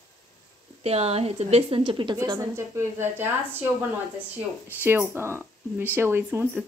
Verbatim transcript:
त्या ह्याचं बेसनच्या पिठाचं का? बेसनच्या पिठाच्या शेव बनवायचं. शेव शेव का? मी शेवईच म्हणते.